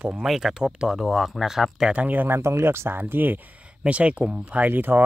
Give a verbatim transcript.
ผมไม่กระทบต่อดอกนะครับแต่ทั้งนี้ทั้งนั้นต้องเลือกสารที่ไม่ใช่กลุ่มไพลิทอ